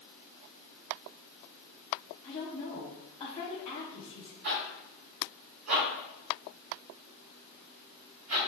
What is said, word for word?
I don't know. A friend of Aki's, he said.